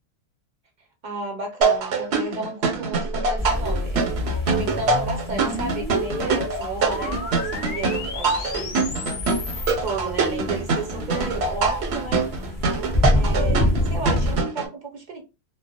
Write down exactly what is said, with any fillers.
Ah, bacana. Porque então não conto muito com tradição, não. Eu me encanta bastante, sabe? Que nem a Frozen, né? Eu não conseguia assistir todo, né? Além dele ser super ótimo, né? É, sei lá, tinha um pouco, um pouco de preguiça.